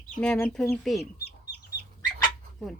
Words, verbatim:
แม่มันพึ่งตีนฝุ่น